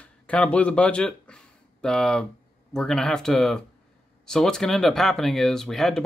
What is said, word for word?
kind of blew the budget. Uh, we're going to have to... So what's going to end up happening is we had to